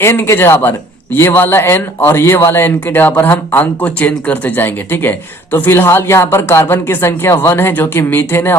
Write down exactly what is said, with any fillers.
N के जगह पर ये वाला एन और ये वाला एन के जगह पर हम अंक को चेंज करते जाएंगे, ठीक है। तो फिलहाल यहाँ पर कार्बन की संख्या वन है जो कि मीथेन है